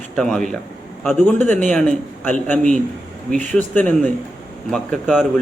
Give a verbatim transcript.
ഇഷ്ടമാവില്ല. അതുകൊണ്ട് തന്നെയാണ് അൽ അമീൻ, വിശ്വസ്തനെന്ന് മക്കക്കാർ